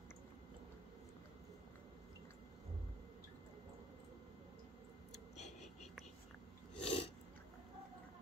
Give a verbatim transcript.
(no speech)